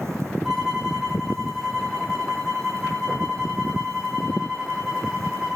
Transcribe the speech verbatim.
(no speech)